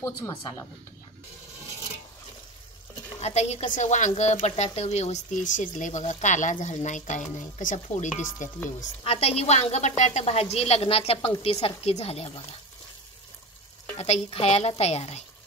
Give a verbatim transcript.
पोच मसाला होतो. आता हे कसं वांग बटाट व्यवस्थित शिजलंय बघा, काला झाला नाही काय नाही, कशा फोडी दिसतात व्यवस्थित. आता ही वांग बटाट भाजी लग्नातल्या पंक्तीसारखी झाल्या बघा. आता ही खायला तयार आहे.